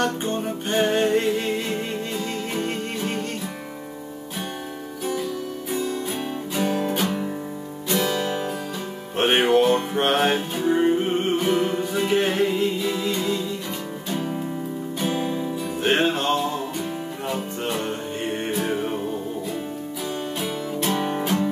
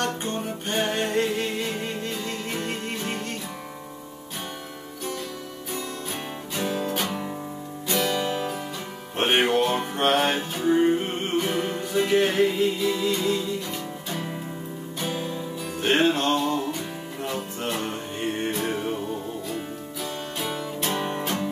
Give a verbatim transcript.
not gonna pay. But he walked right through the gate, then on up the